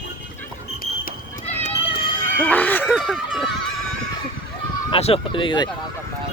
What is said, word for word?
আসো দেখে যাই।